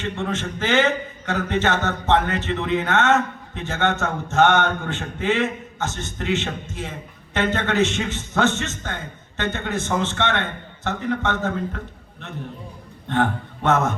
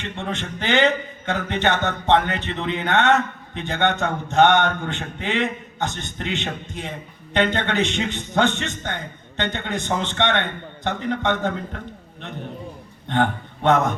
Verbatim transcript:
बनू शकते, कारण त्याच्या हातात पाळण्याची दोरी आहे ना, ती जगाचा उद्धार करू शकते. अशी स्त्री शक्ती आहे. त्यांच्याकडे शिस्त शिस्त आहे, त्यांच्याकडे संस्कार आहे. चालते ना पाच दहा मिनिटं? हा वा वा.